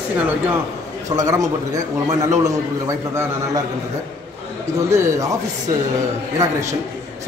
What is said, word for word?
நாள் வரைக்கும் சொல்ல கடமைப்பட்டிருக்கேன். உங்களை மாதிரி நல்ல உள்ளவங்க கொடுக்குற வாய்ப்பில் தான் நான் நல்லா இருக்குன்றது. இது வந்து ஆஃபீஸ் இனாக்ரேஷன். ஸோ